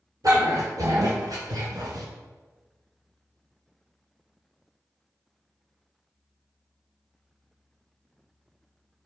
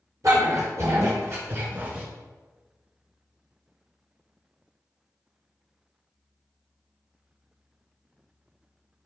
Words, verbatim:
(no speech)